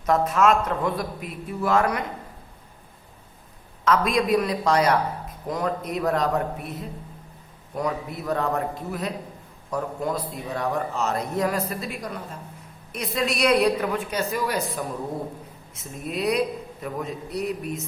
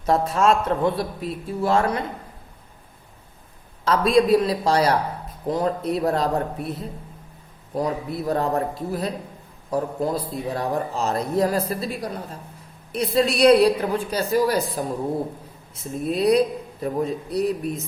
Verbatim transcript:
तथा त्रिभुज P Q R में अभी अभी हमने पाया कि कोण ए बराबर पी है, कोण बी बराबर क्यू है और कोण सी बराबर आर है। ये हमें सिद्ध भी करना था, इसलिए ये त्रिभुज कैसे हो गए? समरूप। इसलिए त्रिभुज ए बी